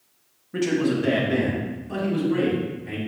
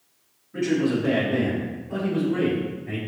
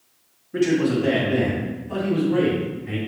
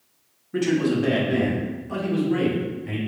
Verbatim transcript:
Richard was a bad man, but he was brave, and he